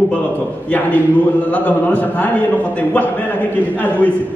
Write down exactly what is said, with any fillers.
badato yani la dhahno nolosha qaali noqotay wax meel ka kelin aad weysid